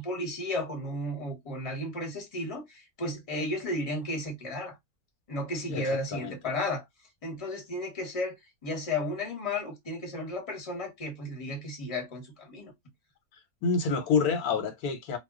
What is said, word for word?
policía o con un o con alguien por ese estilo, pues ellos le dirían que se quedara, no que siguiera la siguiente Exactamente. parada. Entonces tiene que ser, ya sea un animal o tiene que ser la persona que, pues, le diga que siga con su camino. Mm, se me ocurre ahora que que